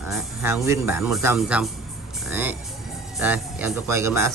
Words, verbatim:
Đấy, hàng nguyên bản một trăm phần trăm. Đấy. Đây, em cho quay cái mã